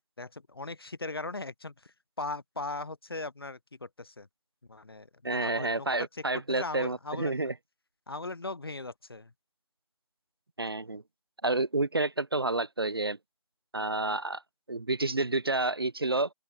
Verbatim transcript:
দেখা যাচ্ছে অনেক শীতের কারণে একজন পা পা হচ্ছে আপনার কি করতেছে? মানে হ্যাঁ, হ্যাঁ, আঙুলের হ্যাঁ, ফায়ার নখটা চেক করতেছে, ফায়ারপ্লেসের আঙুল মধ্যে। আঙুলের আঙুলের নখ ভেঙে যাচ্ছে। হ্যাঁ, হ্যাঁ। আর ওই ক্যারেক্টারটাও ভাল লাগতো ওই যে আ ব্রিটিশদের দুই টা ই ছিল।